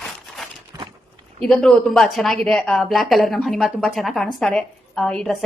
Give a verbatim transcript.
ಇದಂತೂ ತುಂಬಾ ಚೆನ್ನಾಗಿದೆ, ಬ್ಲಾಕ್ ಕಲರ್ ನಮ್ಮ ಹನಿಮಾ ತುಂಬಾ ಚೆನ್ನಾಗಿ ಕಾಣಿಸ್ತಾಳೆ ಈ ಡ್ರೆಸ್.